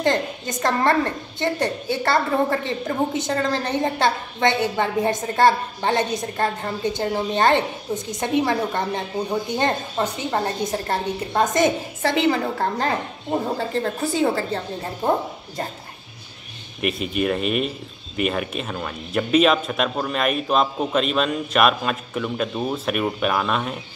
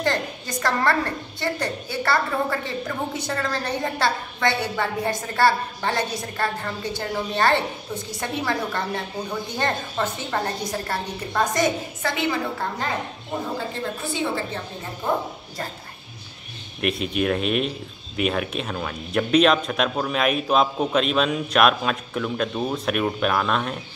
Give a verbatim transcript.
जिसका मन चित्त एकाग्र होकर के प्रभु की शरण में नहीं लगता, वह एक बार बिहार सरकार बालाजी सरकार धाम के चरणों में आए तो उसकी सभी मनोकामनाएं पूर्ण होती हैं और श्री बालाजी सरकार की कृपा से सभी मनोकामनाएं पूर्ण होकर के वह खुशी होकर के अपने घर को जाता है। देखिए जी रहे बिहार के हनुमान जी। जब भी आप छतरपुर में आई तो आपको करीबन चार पाँच किलोमीटर दूर सरी रोड पर आना है।